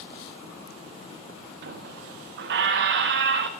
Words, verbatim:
(no speech)